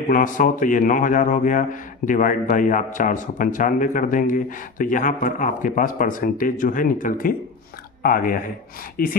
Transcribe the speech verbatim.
गुणा सौ तो ये नौ हज़ार हो गया, डिवाइड बाई आप चार सौ पंचानवे कर देंगे तो यहाँ पर आपके पास परसेंटेज जो है निकल के आ गया है। इसी